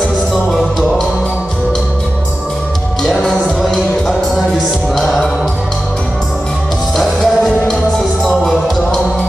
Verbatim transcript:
Снова дом, для нас двоих одна весна. Так обернется снова в дом.